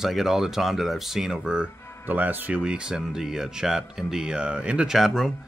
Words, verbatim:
I get all the time that I've seen over the last few weeks in the uh, chat in the uh, in the chat room.